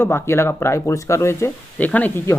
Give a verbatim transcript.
বাকি এলাকা প্রায় পরিষ্কার রয়েছে। এখানে কী কী